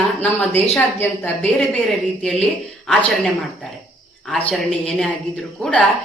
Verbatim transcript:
ನಮ್ಮ ದೇಶಾದ್ಯಂತ ಬೇರೆ ಬೇರೆ ರೀತಿಯಲ್ಲಿ ಆಚರಣೆ ಮಾಡ್ತಾರೆ. ಆಚರಣೆ ಏನೇ ಆಗಿದ್ರು ಕೂಡ